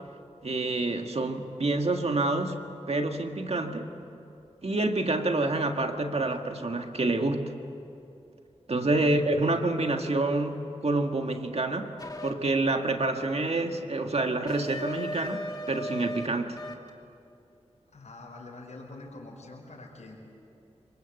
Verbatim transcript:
eh, son bien sazonados, pero sin picante, y el picante lo dejan aparte para las personas que le guste. Entonces eh, es una combinación colombo-mexicana, porque la preparación es, eh, o sea, es la receta mexicana, pero sin el picante.